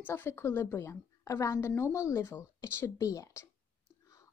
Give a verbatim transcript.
of equilibrium around the normal level it should be at.